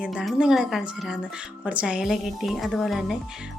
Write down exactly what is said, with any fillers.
എന്താണെന്ന് നിങ്ങളെ കാണിച്ചു തരാമെന്ന്. കുറച്ച് അയല കിട്ടി, അതുപോലെ തന്നെ